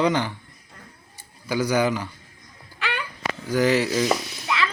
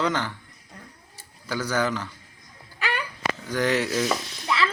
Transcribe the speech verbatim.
যাবে না, তাহলে যাও না। যে